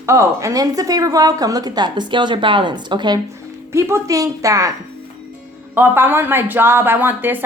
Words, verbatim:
Oh, and then it's a favorable outcome. Look at that. The scales are balanced, okay? People think that, oh, if I want my job, I want this,